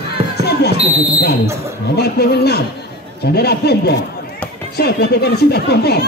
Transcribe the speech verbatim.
sebelas puluh sekali. Nomor puluh enam saudara Pombo. Saya lakukan sudah Pombo.